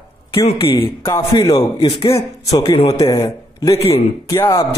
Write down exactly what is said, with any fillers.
क्योंकि काफी लोग इसके शौकीन होते हैं। लेकिन क्या आप